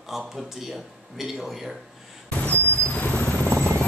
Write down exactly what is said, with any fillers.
I'll put the uh, video here.